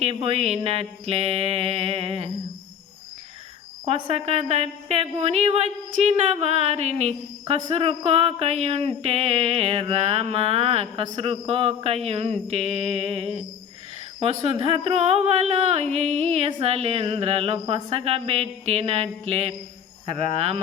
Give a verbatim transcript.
పోయినట్లే. కొసక దప్పెగుని వచ్చిన వారిని కసురుకోకయుంటే రామా కసురుకోకయుంటే. వసుధ త్రోవలో ఈ శైలేంద్రలో పొసగబెట్టినట్లే రామ